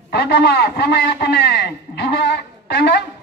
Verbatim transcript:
ಪ್ರಥಮ ಸಮಯ ಯಾತನೆ ಜುಗ ತಂಡ